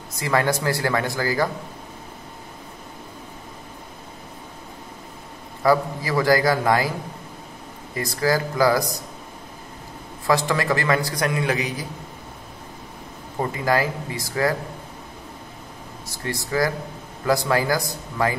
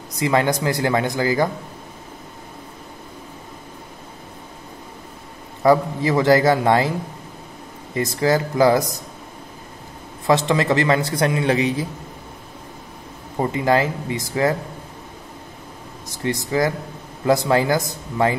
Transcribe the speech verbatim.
सी minus में इसलिए minus लगेगा। अब ये हो जाएगा नाइन ए स्क्वायर प्लस, फर्स्ट टर्म में कभी माइनस की साइन नहीं लगेगी, forty nine B square square plus minus minus